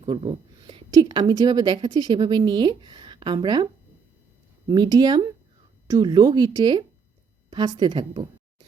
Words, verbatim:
করব। ঠিক আমি যেভাবে দেখাচ্ছি সেভাবে নিয়ে আমরা মিডিয়াম টু লো হিটে ভাজতে থাকব।